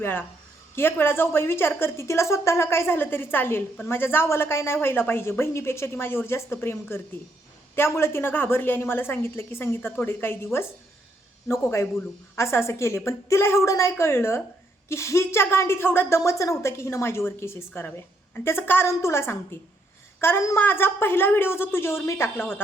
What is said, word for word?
वेळा एक वेळा जाऊबाई विचार करते, तिला स्वतःला काय झालं तरी चालेल पण माझ्या जावाला काय नाही व्हायला पाहिजे, बहिणीपेक्षा ती माझ्यावर जास्त प्रेम करते. त्यामुळे तिनं घाबरली आणि मला सांगितलं की संगीता थोडे काही दिवस नको काय बोलू, असं असं केले. पण तिला एवढं नाही कळलं की हिच्या गांडीत एवढा दमच नव्हतं की हिनं माझ्यावर केसेस कराव्या. आणि त्याचं कारण तुला सांगते, कारण माझा पहिला व्हिडिओ जो तुझ्यावर मी टाकला होता